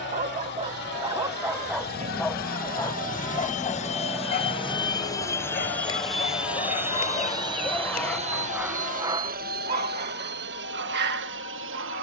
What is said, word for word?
(no speech)